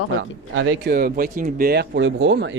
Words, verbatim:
Voilà. Okay. Avec euh, Breaking B R pour le brome.